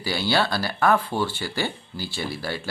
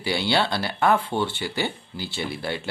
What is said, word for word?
તે અહીંયા અને આ ફોર છે તે નીચે લીધા. એટલે